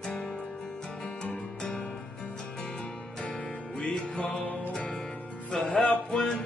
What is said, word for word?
We call for help when